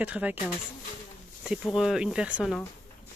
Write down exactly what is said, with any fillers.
quatre-vingt-quinze. C'est pour euh, une personne. Hein.